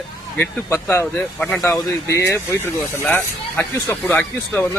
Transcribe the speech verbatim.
எட்டு பத்தாவது பன்னெண்டாவது இப்படியே போயிட்டு இருக்க வசல்ல அக்யூஸ்ட போடு அக்யூஸ்ட வந்து